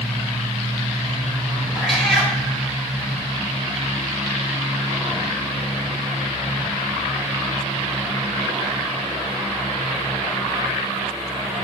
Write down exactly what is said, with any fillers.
(no speech)